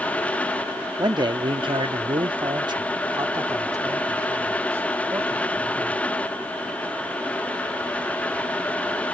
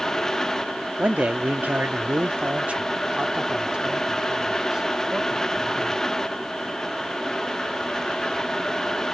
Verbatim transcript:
One day we encountered a really fallen tree that popped up on its way from somewhere.